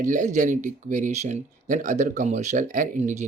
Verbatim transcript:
less genetic variation than other commercial and indigenous